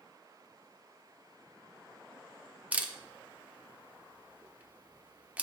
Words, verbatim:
(no speech)